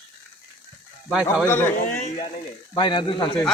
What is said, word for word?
भाई खाओ भाई ना दूध खाते